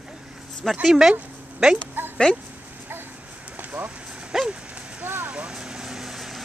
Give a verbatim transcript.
Martín, ven, ven, ven. Ven.